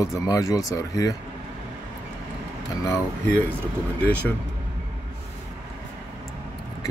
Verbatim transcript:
The modules are here, and now here is recommendation.